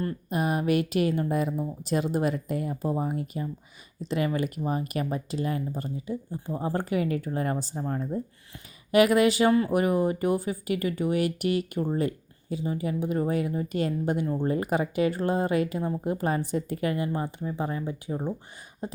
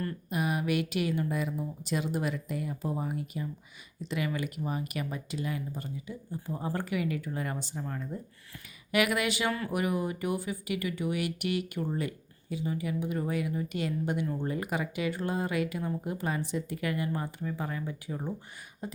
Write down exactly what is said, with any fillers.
Wait ചെയ്യുന്നുണ്ടായിരുന്നു, ചെറുത് വരട്ടെ അപ്പോൾ വാങ്ങിക്കാം, ഇത്രയും വിലയ്ക്ക് വാങ്ങിക്കാൻ പറ്റില്ല എന്ന് പറഞ്ഞിട്ട്. അപ്പോൾ അവർക്ക് വേണ്ടിയിട്ടുള്ളൊരവസരമാണിത്. ഏകദേശം ഒരു ടു ഫിഫ്റ്റി ടു ടു എയ്റ്റിക്കുള്ളിൽ, ഇരുന്നൂറ്റി അൻപത് രൂപ ഇരുന്നൂറ്റി എൺപതിനുള്ളിൽ കറക്റ്റായിട്ടുള്ള റേറ്റ് നമുക്ക് പ്ലാൻസ് എത്തിക്കഴിഞ്ഞാൽ മാത്രമേ പറയാൻ പറ്റുള്ളൂ.